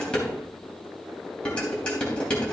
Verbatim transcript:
(no speech)